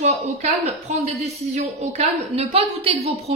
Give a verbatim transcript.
Soit au calme, prendre des décisions au calme, ne pas douter de vos projets.